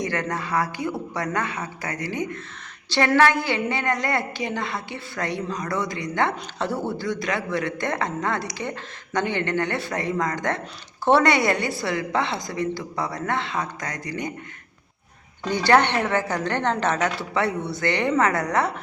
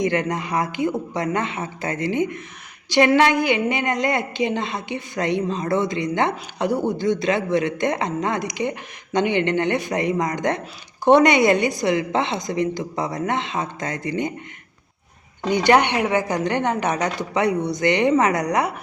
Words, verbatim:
ನೀರನ್ನು ಹಾಕಿ ಉಪ್ಪನ್ನು ಹಾಕ್ತಾಯಿದ್ದೀನಿ. ಚೆನ್ನಾಗಿ ಎಣ್ಣೆನಲ್ಲೇ ಅಕ್ಕಿಯನ್ನು ಹಾಕಿ ಫ್ರೈ ಮಾಡೋದ್ರಿಂದ ಅದು ಉದ್ರುದ್ರಾಗಿ ಬರುತ್ತೆ ಅನ್ನ. ಅದಕ್ಕೆ ನಾನು ಎಣ್ಣೆನಲ್ಲೇ ಫ್ರೈ ಮಾಡಿದೆ. ಕೊನೆಯಲ್ಲಿ ಸ್ವಲ್ಪ ಹಸುವಿನ ತುಪ್ಪವನ್ನು ಹಾಕ್ತಾಯಿದ್ದೀನಿ. ನಿಜ ಹೇಳಬೇಕಂದ್ರೆ ನಾನು ಡಾಲ್ಡಾ ತುಪ್ಪ ಯೂಸೇ ಮಾಡಲ್ಲ.